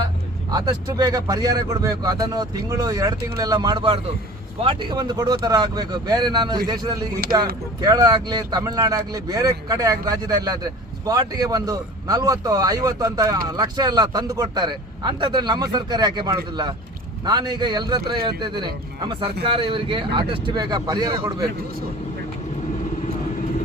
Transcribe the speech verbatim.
ಆದಷ್ಟು ಬೇಗ ಪರಿಹಾರ ಕೊಡಬೇಕು. ಅದನ್ನು ತಿಂಗಳು ಎರಡು ತಿಂಗಳೆಲ್ಲ ಮಾಡಬಾರ್ದು, ಸ್ಪಾಟಿಗೆ ಒಂದು ಕೊಡುವ ತರ ಆಗಬೇಕು. ಬೇರೆ ನಾನು ದೇಶದಲ್ಲಿ ಈಗ ಕೇರಳ ಆಗ್ಲಿ, ತಮಿಳುನಾಡು ಬೇರೆ ಕಡೆ ಆಗಿ ರಾಜ್ಯದಲ್ಲಿ ಆದ್ರೆ ಸ್ಪಾಟಿಗೆ ಬಂದು ನಲ್ವತ್ತು ಐವತ್ತು ಅಂತ ಲಕ್ಷ ಎಲ್ಲ ತಂದು ಕೊಡ್ತಾರೆ. ಅಂತದ್ರಲ್ಲಿ ನಮ್ಮ ಸರ್ಕಾರ ಯಾಕೆ ಮಾಡೋದಿಲ್ಲ? ನಾನೀಗ ಎಲ್ಲರ ಹತ್ರ ಹೇಳ್ತಾ ಇದ್ದೀನಿ, ನಮ್ಮ ಸರ್ಕಾರ ಇವರಿಗೆ ಆದಷ್ಟು ಬೇಗ ಪರಿಹಾರ ಕೊಡಬೇಕು.